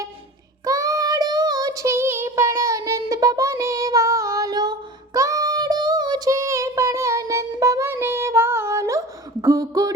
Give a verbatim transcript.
કાળો છે પણ નંદ બાબાને વાલો, કાળો છે પણ નંદ બાબાને વાલો, ગોકુળ